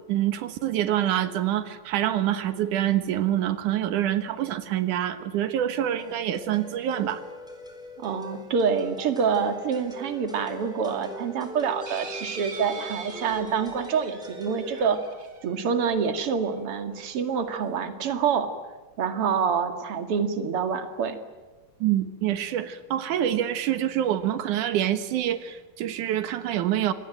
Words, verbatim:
嗯，初四阶段了，怎么还让我们孩子表演节目呢？可能有的人他不想参加，我觉得这个事儿应该也算自愿吧。嗯，对，这个自愿参与吧，如果参加不了的，其实在台下当观众也行，因为这个怎么说呢，也是我们期末考完之后，然后才进行的晚会。嗯，也是。哦，还有一件事就是我们可能要联系，就是看看有没有